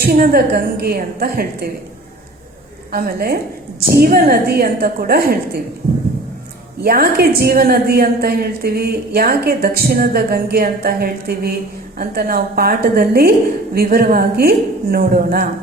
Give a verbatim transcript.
ದಕ್ಷಿಣದ ಗಂಗೆ ಅಂತ ಹೇಳ್ತೀವಿ. ಆಮೇಲೆ ಜೀವನದಿ ಅಂತ ಕೂಡ ಹೇಳ್ತೀವಿ. ಯಾಕೆ ಜೀವನದಿ ಅಂತ ಹೇಳ್ತೀವಿ, ಯಾಕೆ ದಕ್ಷಿಣದ ಗಂಗೆ ಅಂತ ಹೇಳ್ತೀವಿ ಅಂತ ನಾವು ಪಾಠದಲ್ಲಿ ವಿವರವಾಗಿ ನೋಡೋಣ.